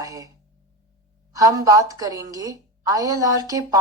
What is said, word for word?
है। हम बात करेंगे आई एल आर के